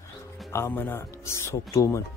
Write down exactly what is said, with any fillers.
Amana soktumun